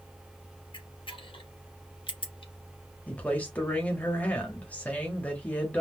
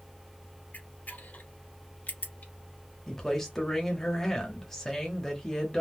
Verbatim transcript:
He placed the ring in her hand, saying that he had done